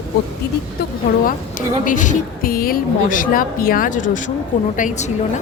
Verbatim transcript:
অতিরিক্ত ঘরোয়া, বেশি তেল মশলা পেঁয়াজ রসুন কোনোটাই ছিল না।